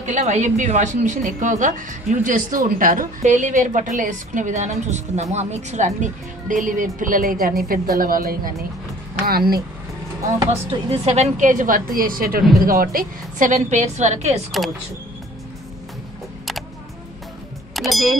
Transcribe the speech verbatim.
వైఎఫ్బి washing machine ఎక్కువగా use చేస్తూ ఉంటారు. డైలీ వేర్ బట్టలు వేసుకునే విధానం చూసుకుందాము. ఆ మిక్స్డ్ అన్ని డైలీ వేర్ పిల్లలే కానీ పెద్దల వాళ్ళే కానీ అన్ని. ఫస్ట్ ఇది సెవెన్ కేజీ వర్త్ చేసేటువంటిది కాబట్టి సెవెన్ పేర్స్ వరకు వేసుకోవచ్చు. ఇలా దేని